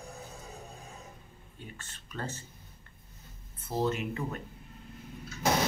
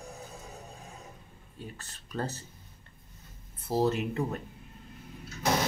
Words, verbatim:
x plus four into y.